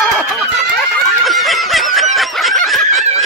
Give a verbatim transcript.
(no speech)